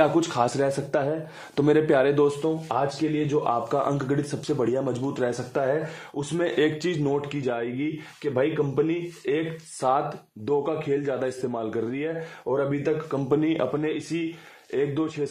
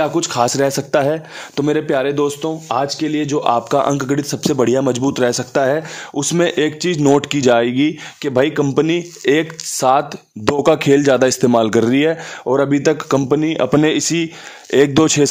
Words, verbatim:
कुछ खास रह सकता है। तो मेरे प्यारे दोस्तों, आज के लिए जो आपका अंकगणित सबसे बढ़िया मजबूत रह सकता है, उसमें एक चीज़ नोट की जाएगी कि भाई कंपनी एक सात दो का खेल ज़्यादा इस्तेमाल कर रही है और अभी तक कंपनी अपने इसी एक दो छः